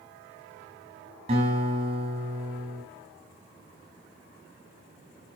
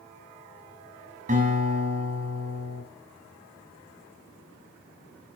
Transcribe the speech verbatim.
(no speech)